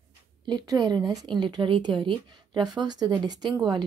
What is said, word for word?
Literariness in literary theory refers to the distinct quality